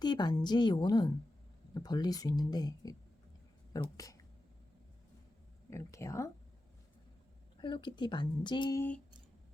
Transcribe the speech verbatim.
띠반지 요거는 벌릴 수 있는데 이렇게 이렇게요. 헬로키티 반지